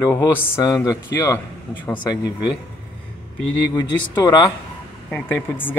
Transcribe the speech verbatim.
Eu roçando aqui, ó, a gente consegue ver. Perigo de estourar com o tempo desgastado.